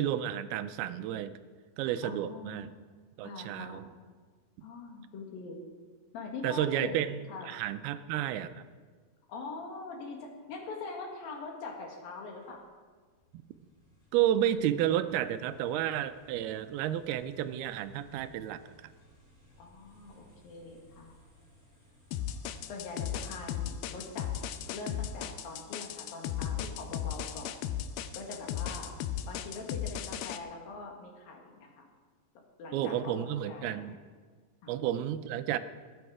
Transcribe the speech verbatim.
รวมอาหารตามสั่งด้วยก็เลยสะดวกมากตอนเช้าอ๋อดูดีหน่อยที่แต่ส่วนใหญ่เป็นอาหารภาคใต้อะครับอ๋อดีจังงั้นก็แสดงว่าทางรถจัดแต่เช้าเลยหรือเปล่าก็ไม่ถึงกับรสจัดนะครับแต่ว่าเออร้านข้าวแกงนี้จะมีอาหารภาคใต้เป็นหลักครับอ๋อโอเคค่ะส่วนใหญ่จะทานรสจัดเริ่มตั้งแต่ตอนเที่ยงค่ะตอนเช้าที่ขอเบาๆก่อนก็จะแบบว่าบางทีก็คือจะเป็นกาแฟแล้วก็มีไข่อย่างเงี้ยค่ะหลังโอ้จากของผมก็เหมือนกันของผมหลังจาก